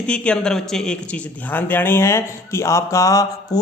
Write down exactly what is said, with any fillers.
के अंदर बच्चे एक चीज ध्यान देनी है कि आपका